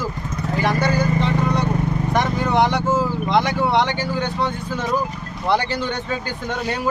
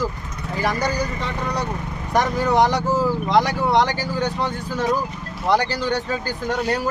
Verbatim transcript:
వీళ్ళందరికీ తెలుసు డాక్టర్లకు. సార్ మీరు వాళ్ళకు వాళ్ళకు వాళ్ళకెందుకు రెస్పాన్స్ ఇస్తున్నారు, వాళ్ళకెందుకు రెస్పెక్ట్ ఇస్తున్నారు? మేము